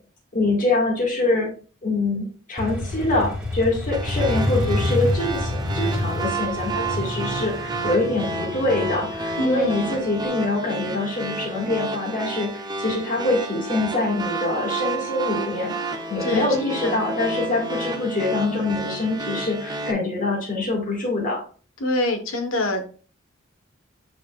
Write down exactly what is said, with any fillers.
你这样就是嗯，长期的觉得睡睡眠不足是一个正现正常的现象，它其实是有一点不对的。因为你自己并没有感觉到是有什么变化，但是其实它会体现在你的身心里面，你没对，有是的。意识到，但是在不知不觉当中，你的身体是感觉到承受不住的。对，真的。